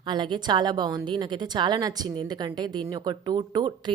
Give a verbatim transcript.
అలాగే చాలా బాగుంది, నాకైతే చాలా నచ్చింది. ఎందుకంటే దీన్ని ఒక టూ టు త్రీ